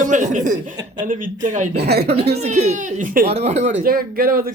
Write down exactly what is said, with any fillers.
നല്ല വിറ്റ കാര്യം